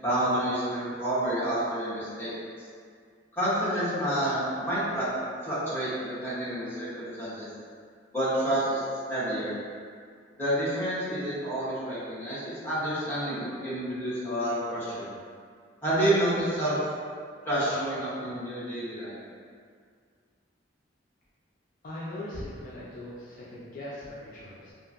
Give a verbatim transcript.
Boundaries to recover after mistakes. Confidence ma- might fluc- fluctuate depending on the circumstances, but trust is steadier. The difference isn't always recognized, it's understanding it can reduce a lot of pressure. How do you notice self trust showing up in your daily life? I notice it when I don't second guess every choice.